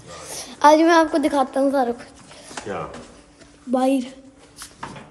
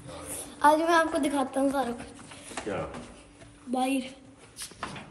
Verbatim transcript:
आज मैं आपको दिखाता हूँ सारा कुछ। क्या? बाहर